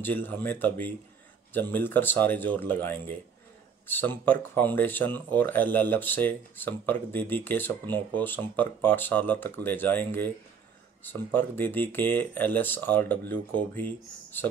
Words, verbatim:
मंजिल हमें तभी जब मिलकर सारे जोर लगाएंगे। संपर्क फाउंडेशन और एल एल एफ से संपर्क दीदी के सपनों को संपर्क पाठशाला तक ले जाएंगे। संपर्क दीदी के एल एस आर डब्ल्यू को भी सब